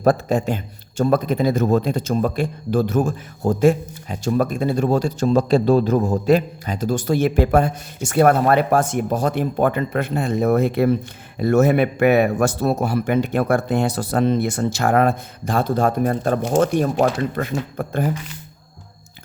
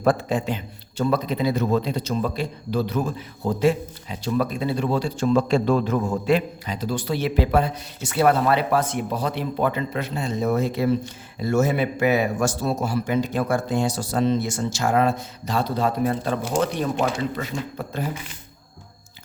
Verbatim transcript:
पथ कहते हैं। चुंबक के कितने ध्रुव होते हैं? तो चुंबक के दो ध्रुव होते हैं। चुंबक के कितने ध्रुव होते हैं? तो चुंबक के दो ध्रुव होते हैं। तो दोस्तों ये पेपर है। इसके बाद हमारे पास ये बहुत ही इंपॉर्टेंट प्रश्न है, लोहे के लोहे में वस्तुओं को हम पेंट क्यों करते हैं? श्वसन, ये संक्षारण, धातु धातु में अंतर, बहुत ही इंपॉर्टेंट प्रश्न पत्र है।